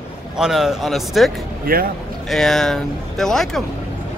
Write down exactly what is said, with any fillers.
on a on a stick. Yeah. And they like them.